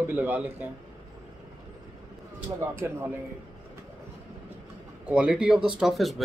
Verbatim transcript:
भी लगा लेते हैं, लगा के नहा लेंगे। Quality of the stuff is